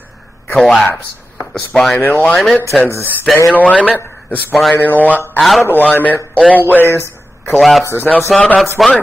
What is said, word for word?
collapse. The spine in alignment tends to stay in alignment. The spine in al- out of alignment always collapses. Now, it's not about spine.